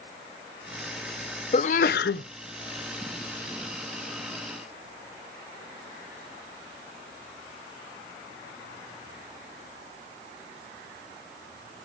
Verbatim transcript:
(no speech)